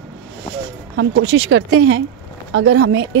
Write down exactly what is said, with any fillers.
हम कोशिश करते हैं अगर हमें